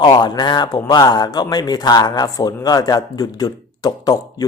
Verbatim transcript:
อ่อนนะฮะผมว่าก็ไม่มีทางครับฝนก็จะหยุดหยุดตกตกหยุด